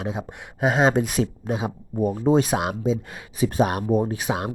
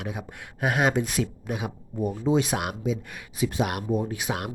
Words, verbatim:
นะครับห้า ห้าเป็นสิบนะครับบวกด้วยสามเป็นสิบสามบวกอีกสาม